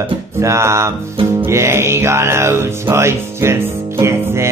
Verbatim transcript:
Um, you ain't got no choice, just kiss it.